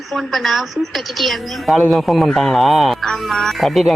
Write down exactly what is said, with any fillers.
Phone பண்ணா proof கட்டிட்டியாங்க? காலேஜ்ல phone பண்ணிட்டாங்களா? ஆமா கட்டிட்டேன்.